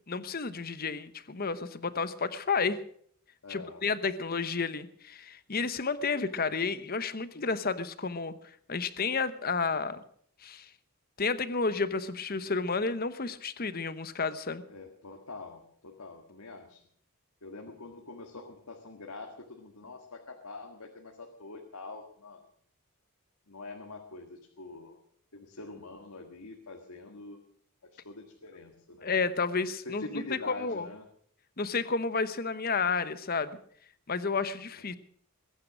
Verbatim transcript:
Não precisa de um D J. Tipo, meu, é só você botar um Spotify. É. Tipo, tem a tecnologia ali. E ele se manteve, cara. E eu acho muito engraçado isso, como a gente tem a... a tem a tecnologia pra substituir o ser humano e ele não foi substituído em alguns casos, sabe? É, total, total. Também acho. Eu lembro quando começou a computação gráfica, todo mundo, nossa, vai acabar, não vai ter mais ator e tal. Não, não é a mesma coisa. Tipo, tem um ser humano ali fazendo, faz toda a diferença. Né? É, talvez, não, não sei como, né? Não sei como vai ser na minha área, sabe? Mas eu acho difícil.